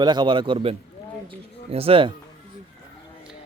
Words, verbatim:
লেখাপড়া করবেন, ঠিক আছে।